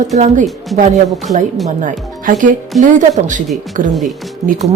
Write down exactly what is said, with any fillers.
Tlangai bania buklai manai. Haike leda tongsidi kerengdi. Nikum